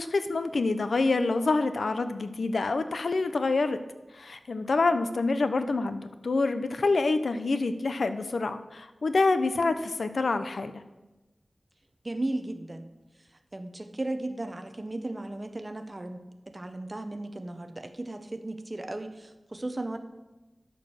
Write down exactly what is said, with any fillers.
التشخيص ممكن يتغير لو ظهرت أعراض جديدة أو التحاليل اتغيرت. المتابعة المستمرة برضو مع الدكتور بتخلي أي تغيير يتلحق بسرعة، وده بيساعد في السيطرة على الحالة. جميل جدا. متشكرة جدا على كمية المعلومات اللي أنا اتعلمت- اتعلمتها منك النهاردة، أكيد هتفيدني كتير قوي، خصوصا